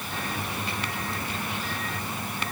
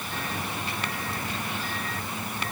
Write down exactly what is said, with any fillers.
(no speech)